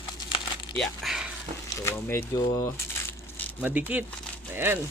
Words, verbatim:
Yeah. So medyo madikit. Ayan.